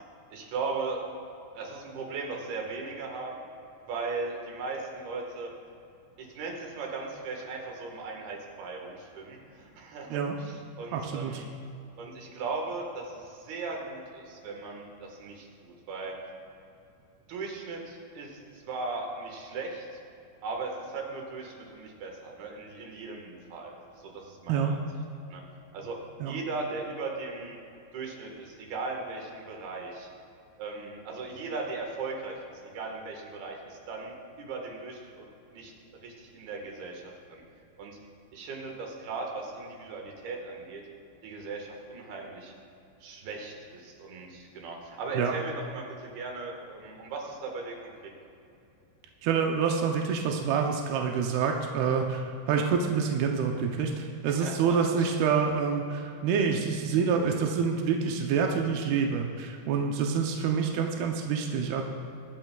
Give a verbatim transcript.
Ich glaube, das ist ein Problem, das sehr wenige haben, weil die meisten Leute, ich nenne es jetzt mal ganz frech, einfach so im Einheitsbrei rumschwimmen. Ja, und, absolut. Und ich glaube, dass es sehr gut ist, wenn man das nicht tut, weil Durchschnitt ist zwar nicht schlecht, aber es ist halt nur Durchschnitt und nicht besser, ne? in, in jedem Fall. So, das ist meine Ansicht. Ja. Ne? Also ja. jeder, der über dem Durchschnitt ist, egal in welchem Bereich, ähm, also jeder, der erfolgreich ist, egal in welchem Bereich, ist dann über dem Durchschnitt und nicht richtig in der Gesellschaft drin. Und ich finde, dass gerade was Individualität angeht, die Gesellschaft unheimlich schwächt ist. Und genau. Aber erzähl ja. mir doch mal bitte gerne, um was ist da bei dir konkret? Ich finde, du hast da wirklich was Wahres gerade gesagt. Äh, habe ich kurz ein bisschen Gänsehaut gekriegt. Es ist so, dass ich da, ähm, nee, ich, ich sehe da, das sind wirklich Werte, die ich lebe. Und das ist für mich ganz, ganz wichtig. Ja.